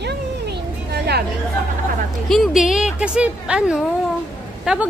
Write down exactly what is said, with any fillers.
Yung means na lagi sa karate. Hindi, kasi ano, tawag